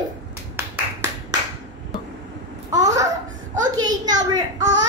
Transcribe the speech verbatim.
Oh, okay, now we're on.